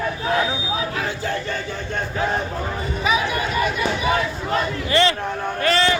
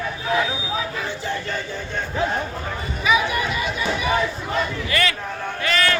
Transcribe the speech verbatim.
ए ए